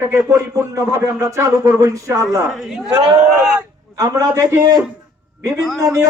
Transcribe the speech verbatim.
পরিপূর্ণভাবে আমরা চালু করবো ইনশাআল্লাহ। আমরা দেখি বিভিন্ন